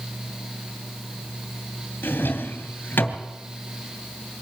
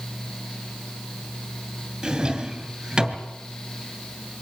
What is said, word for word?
(no speech)